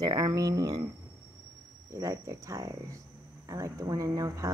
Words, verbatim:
They're Armenian. They like their tires. I like the one in North Hollywood.